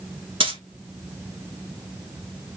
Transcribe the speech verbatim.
(no speech)